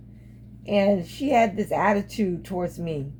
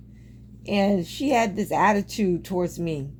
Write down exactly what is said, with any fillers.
And she had this attitude towards me.